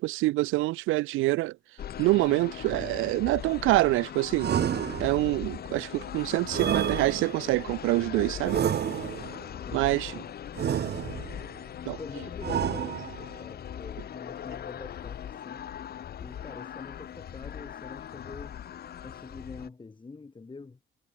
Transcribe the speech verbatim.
tipo, se você não tiver dinheiro, no momento, eh, não é tão caro, né, tipo assim, é um acho que com cento e cinquenta reais você consegue comprar os dois, sabe. Mas então Cara, eu sou muito focado, se eu não fazer conseguir ganhar um pezinho, entendeu?